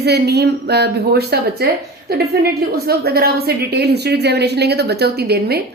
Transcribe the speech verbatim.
से नीम बेहोश सा बच्चा है तो डेफिनेटली उस वक्त अगर आप उसे डिटेल हिस्ट्री एग्जामिनेशन लेंगे तो बच्चा उतनी देर में